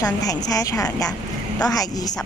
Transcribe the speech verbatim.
進停車場嘅，都係二十